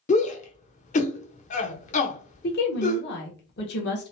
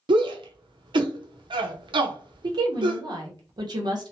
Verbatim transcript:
became what you like, but you must